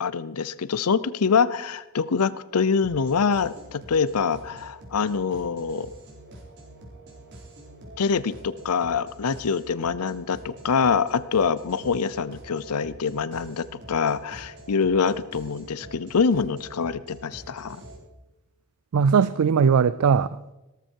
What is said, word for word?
あるんですけど、その時は独学というのは例えばあのテレビとかラジオで学んだとか、あとはまあ本屋さんの教材で学んだとか、いろいろあると思うんですけど、どういうものを使われてました？まさしく今言われた